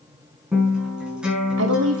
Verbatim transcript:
I believe